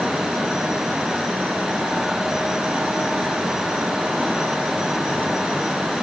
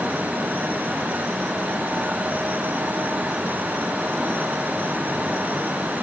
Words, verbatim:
(no speech)